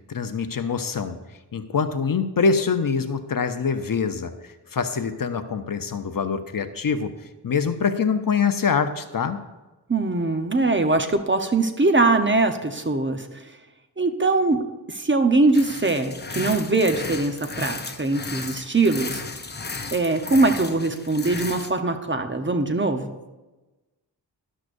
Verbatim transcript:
transmite emoção, enquanto o impressionismo traz leveza, facilitando a compreensão do valor criativo, mesmo para quem não conhece a arte, tá? Hum, é, eu acho que eu posso inspirar, né, as pessoas. Então, se alguém disser que não vê a diferença prática entre os estilos, é, como é que eu vou responder de uma forma clara? Vamos de novo?